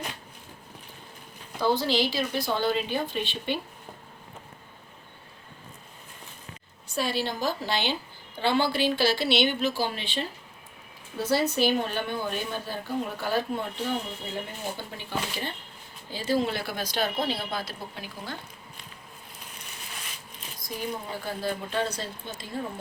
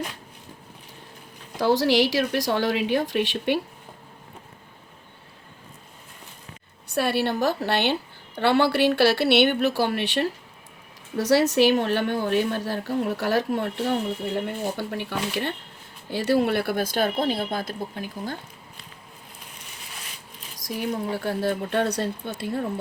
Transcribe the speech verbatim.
Thousand eighty rupees all over India, free shipping. Sari number nine, Rama green கலருக்கு navy blue combination. Design same எல்லாமே ஒரே மாதிரி தான் இருக்குது. உங்களுக்கு கலருக்கு மட்டும் தான் உங்களுக்கு எல்லாமே ஓப்பன் பண்ணி காமிக்கிறேன். எது உங்களுக்கு பெஸ்ட்டாக இருக்கோ நீங்கள் பார்த்து புக் பண்ணிக்கோங்க. சேம் உங்களுக்கு அந்த புட்டா டிசைன் பார்த்திங்கன்னா ரொம்ப